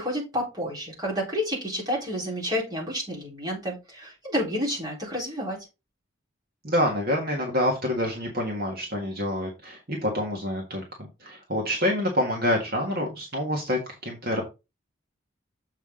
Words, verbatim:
приходит попозже, когда критики и читатели замечают необычные элементы, и другие начинают их развивать. Да, наверное, иногда авторы даже не понимают, что они делают, и потом узнают только. А вот что именно помогает жанру снова стать каким-то